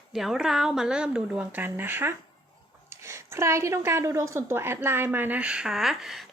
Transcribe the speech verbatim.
เดี๋ยวเรามาเริ่มดูดวงกันนะคะใครที่ต้องการดูดวงส่วนตัวแอดไลน์มานะคะ